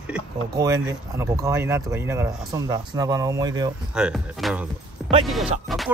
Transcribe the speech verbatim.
こう公園であの子可愛いなとか言いながら遊んだ砂場の思い出を。はいはい、なるほど。はい、できました。